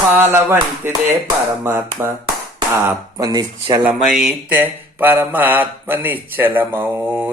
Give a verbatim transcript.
పాల వంటిదే పరమాత్మ. ఆత్మ నిశ్చలమైతే పరమాత్మ నిశ్చలమౌ.